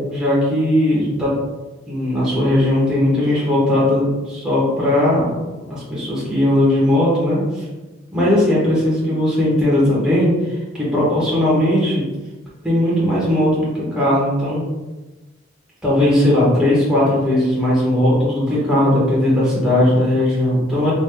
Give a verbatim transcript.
já que tá, na sua região tem muita gente voltada só para as pessoas que andam de moto, né? Mas assim, é preciso que você entenda também que proporcionalmente tem muito mais moto do que carro, então talvez, sei lá, três, quatro vezes mais motos do que carro, dependendo da cidade, da região. Então